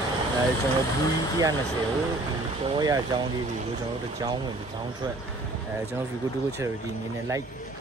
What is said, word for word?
အဲကျွန်တော်ဘူးကြီးone twentyကိုတော့ရအကြောင်းလေးတွေကိုကျွန်တော်တို့ကြောင်းဝင်ကြောင်းထွက်အဲကျွန်တော် Vigo Duo Cherokee အနေနဲ့ like